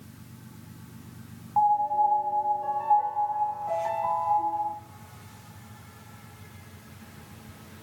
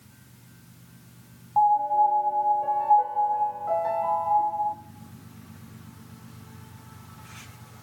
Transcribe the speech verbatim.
(no speech)